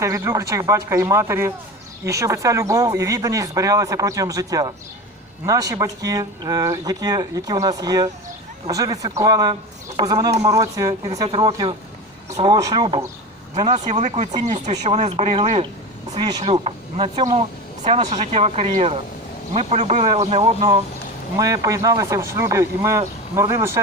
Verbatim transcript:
від люблячих батька і матері, і щоб ця любов і відданість зберігалася протягом життя. Наші батьки, які, які у нас є, вже відсвяткували в позаминулому році п'ятдесят років свого шлюбу. Для нас є великою цінністю, що вони зберігли свій шлюб. На цьому вся наша життєва кар'єра. Ми полюбили одне одного, ми поєдналися в шлюбі і ми народили ще